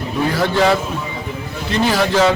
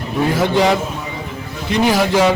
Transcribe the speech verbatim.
দুই হাজার, তিন হাজার